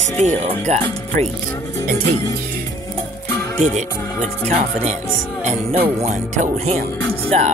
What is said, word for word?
still got to preach and teach. Did it with confidence, and no one told him to stop.